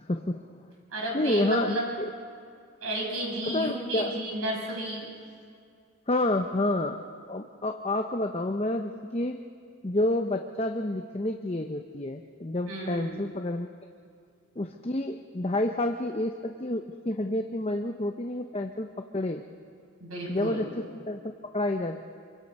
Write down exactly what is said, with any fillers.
और नहीं, अपने हाँ। मतलब एलकेजी, पता है क्या? UKG, nursery. हाँ, हाँ। अब अ, आपको बताऊँ मैं, जैसे कि जो बच्चा जो लिखने की एज होती है, जब हम्म। पेंसिल पकड़ने की, उसकी ढाई साल की एज तक की उसकी हड्डियां इतनी मजबूत होती नहीं कि पेंसिल पकड़े। बिल्कुल। जबरदस्ती उसको पेंसिल पकड़ाई जाती।